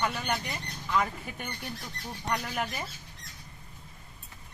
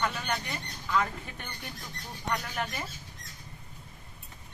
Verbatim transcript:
ভালো লাগে আর খেতেও কিন্তু খুব ভালো লাগে।